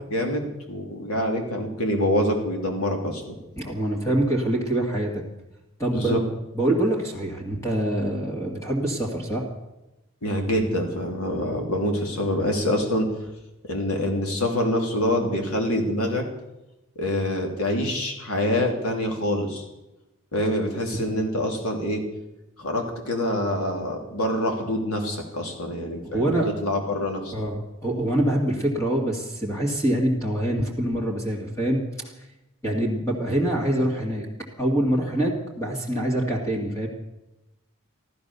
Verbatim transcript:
جامد وجا عليك كان ممكن يبوظك ويدمرك اصلا. هو انا فاهم، ممكن يخليك تبيع حياتك. طب بالظبط. بقول بقول لك إيه، صحيح انت بتحب السفر صح؟ يعني جدا، فاهم؟ بموت في السفر، بحس اصلا ان ان السفر نفسه دوت بيخلي دماغك آه، تعيش حياة تانية خالص. فاهم؟ يعني بتحس ان انت اصلا ايه، خرجت كده بره حدود نفسك اصلا، يعني هو فاهم، انا بتطلع بره نفسك. اه هو هو انا بحب الفكره اه، بس بحس يعني بتوهان في كل مره بسافر، فاهم؟ يعني ببقى هنا عايز اروح هناك، اول ما اروح هناك بحس اني عايز ارجع تاني، فاهم؟